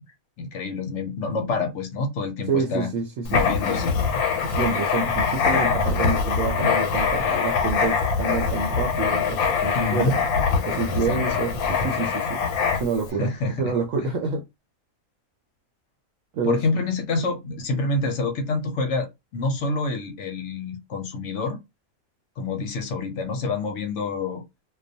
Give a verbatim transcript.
Increíble, es me- no, no para, pues, ¿no? Todo el tiempo Sí, sí, está sí, sí, sí. moviéndose. Siempre, siempre. Y sí también pasa cuando se lleva a cabo los montajes, las tendencias también son rápidas, las personas que Ujú, quieren, los exacto. influencers. Sí, sí, sí, sí. Es una locura, es una locura. Por Pero sí. ejemplo, en ese caso, siempre me ha interesado qué tanto juega no solo el, el consumidor, como dices ahorita, ¿no? Se van moviendo